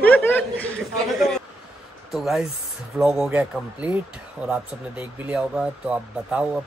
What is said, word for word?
तो guys vlog हो गया कंप्लीट और आप सबने देख भी लिया होगा। तो आप बताओ अब